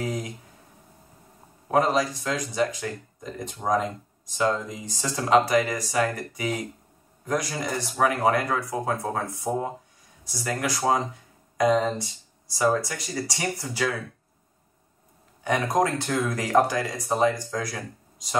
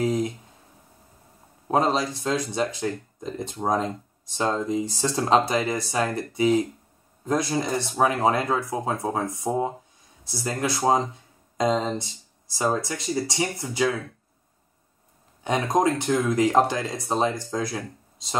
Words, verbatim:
one of the latest versions actually that it's running. So the system update is saying that the version is running on Android four point four point four. This is the English one, and so it's actually the tenth of June. And according to the update, it's the latest version. So